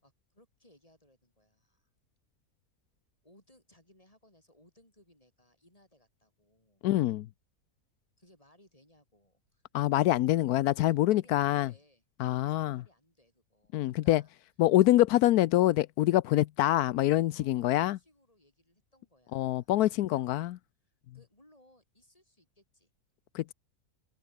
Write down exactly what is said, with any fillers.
막 그렇게 얘기하더라는 거야. 오 등 자기네 학원에서 오 등급인 애가 인하대 갔다고. 음. 그게 말이 되냐고. 아, 말이 안 되는 거야? 나 잘 그게 안 모르니까. 돼. 그게 아, 말이 안 돼, 그거. 음. 근데 그러니까 뭐 오 등급 하던 애도 내, 우리가 보냈다. 막 이런 식인 어 그런 거야? 식으로 얘기를 했던 거야. 어, 뻥을 친 건가? 그 물론 있을 수 있겠지. 그